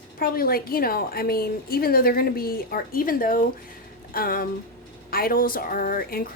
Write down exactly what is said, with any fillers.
probably like, you know, I mean, even though they're going to be, or even though um, idols are incredible,